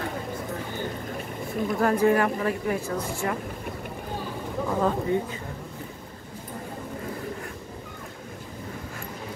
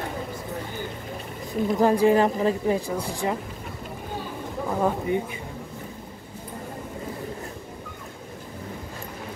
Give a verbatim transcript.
Şimdi buradan Ceylanpınar'a gitmeye çalışacağım. Allah büyük.